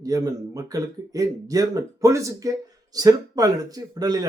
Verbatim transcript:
German மக்களுக்கு, ஏன் German போலீஸுக்கே செருப்பால் அடித்து பிடலில்